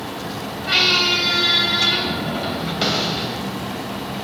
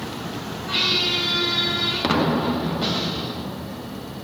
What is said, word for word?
(no speech)